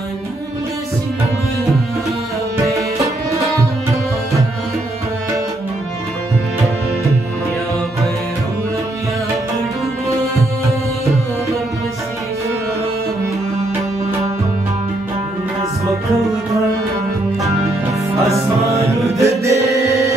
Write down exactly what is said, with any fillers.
Asmanu de